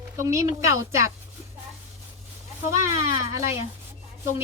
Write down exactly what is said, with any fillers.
ตรงนี้มันเก่าจัดเพราะว่าอะไรอ่ะ